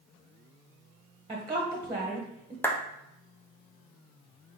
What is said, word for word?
I've got the platter.